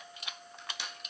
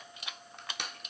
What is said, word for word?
(no speech)